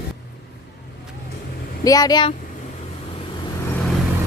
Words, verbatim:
เดี๋ยวเดี๋ยว